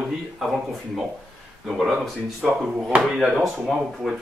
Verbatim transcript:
avant le confinement. Donc voilà, donc c'est une histoire que vous revoyez là-dedans, au moins vous pourrez